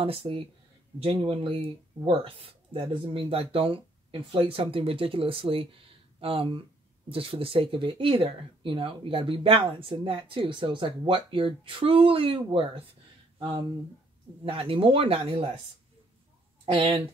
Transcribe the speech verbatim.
honestly, genuinely worth. That doesn't mean that don't inflate something ridiculously um, just for the sake of it either. You know, you got to be balanced in that too. So it's like what you're truly worth. Um, not any more, not any less. And